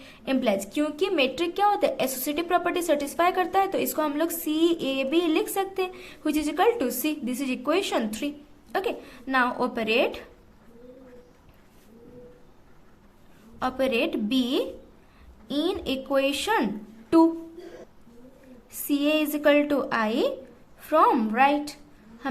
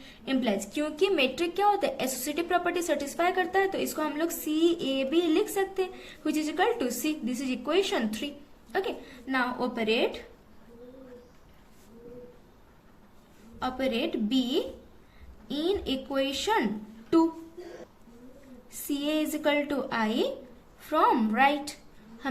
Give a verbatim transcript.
Implies, क्योंकि matric क्या होता है, एसोसिएटिव प्रॉपर्टी सेटिस्फाई करता है, तो इसको हम लोग सी ए बी लिख सकते हैं, which is equal to C. This is equation three. Okay, now operate operate be in equation two. C A is equal to I from right.